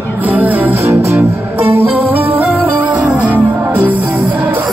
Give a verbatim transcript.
(no speech)